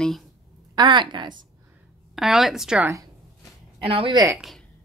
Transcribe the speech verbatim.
Alright guys, I'll let this dry and I'll be back.